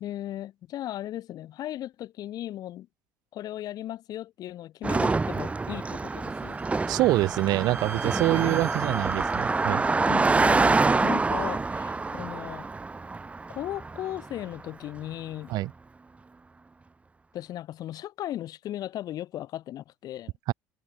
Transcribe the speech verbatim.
えー、じゃああれですね、入るときにもうこれをやりますよっていうのを決めておいてもいいってことですね。そうですね。なんか別にそういうわけじゃないですね。あの、高校生の時に、はい。私なんかその社会の仕組みが多分よく分かってなくて、はい。